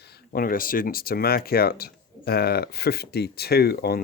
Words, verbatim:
one of our students to mark out uh, fifty-two on